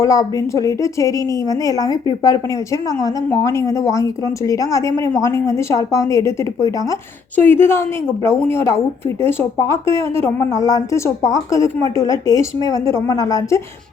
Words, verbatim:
போகலாம் அப்படின்னு சொல்லிட்டு சரி நீ வந்து எல்லாமே ப்ரிப்பேர் பண்ணி வச்சுட்டு நாங்கள் வந்து மார்னிங் வந்து வாங்கிக்கிறோன்னு சொல்லிட்டாங்க. அதே மாதிரி மார்னிங் வந்து ஷார்ப்பாக வந்து எடுத்துகிட்டு போயிட்டாங்க. ஸோ இதுதான் வந்து எங்கள் ப்ரௌனியோட அவுட்ஃபிட்டு. ஸோ பார்க்கவே வந்து ரொம்ப நல்லா இருந்துச்சு. ஸோ பார்க்கறதுக்கு மட்டும் இல்லை, டேஸ்ட்டுமே வந்து ரொம்ப நல்லா இருந்துச்சு.